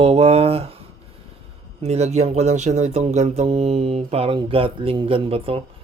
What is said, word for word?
Owa, nilagyan ko lang siya ng itong gantong parang Gatling gun ba to?